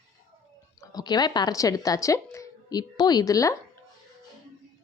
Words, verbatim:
ஓகேவா? இப்போ அரைச்சி எடுத்தாச்சு. இப்போது இதில்